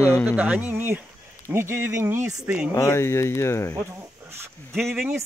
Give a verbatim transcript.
Вот это, они не, не деревянистые, нет. Ай-яй-яй. Вот деревянистые